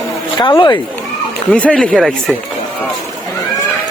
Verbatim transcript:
কালোই মিছাই লিখে রাখছে।